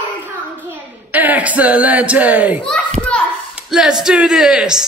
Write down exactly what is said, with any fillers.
Cotton candy. Excelente! Let's rush! Let's do this!